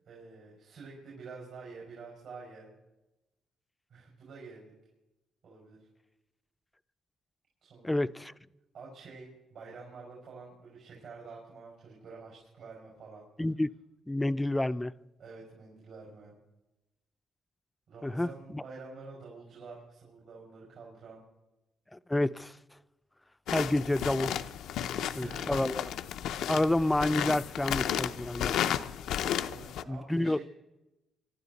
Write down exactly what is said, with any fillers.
Ee, sürekli biraz daha ye, biraz daha ye. Bu da genetik olabilir. Sonra Evet. al şey bayramlarda falan böyle şeker dağıtma, çocuklara harçlık verme falan. Mendil mendil verme. Evet, mendil verme. Hı hı. Ramazan Ba bayramlarında davulcular sahurda onları kaldıran. Evet. Her gece davul, böyle çalarlar. Arada maniler falan da çalıyorlar. Aynen. Ama Duyuyor. peki